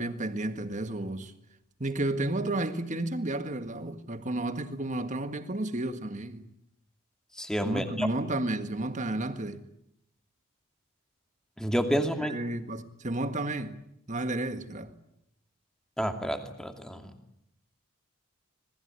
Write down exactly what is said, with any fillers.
bien pendientes de eso, vos. Ni que yo tengo otros ahí que quieren chambear de verdad, vos. Conóvate que como nosotros somos bien conocidos también. Sí, Se hombre, montan, se yo, montan, men, se montan adelante de. yo pienso, men, ¿Qué pasa? Se montan, men. No aderez, espera. ah, espérate, espérate, no.